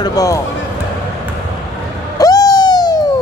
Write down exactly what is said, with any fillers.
The ball.